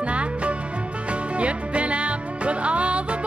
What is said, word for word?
You've been out with all the